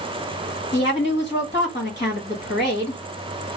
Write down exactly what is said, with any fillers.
The avenue was roped off on account of the parade.